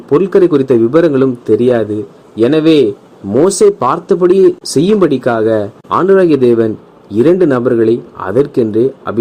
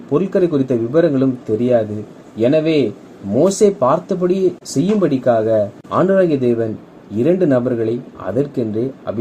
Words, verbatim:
பொருட்களை குறித்த விவரங்களும் தெரியாது. எனவே மோசே பார்த்தபடி செய்யும்படிக்காக ஆண்டவராகிய தேவன் இரண்டு நபர்களை அதற்கென்றே